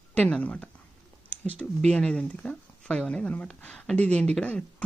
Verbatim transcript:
Ten అనమాట. Next B అనేది ఎంత ఇక్కడ ఫైవ్ అనేది అనమాట. అంటే ఇది ఏంటి ఇక్కడ